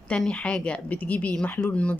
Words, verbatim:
تاني حاجة بتجيبي محلول